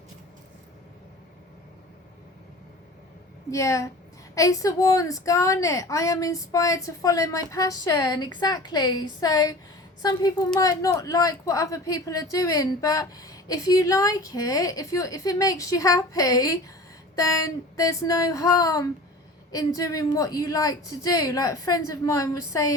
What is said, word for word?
Yeah. Ace of Wands, Garnet, I am inspired to follow my passion. Exactly. So some people might not like what other people are doing, but if you like it, if you if it makes you happy, then there's no harm in doing what you like to do. Like friends of mine were saying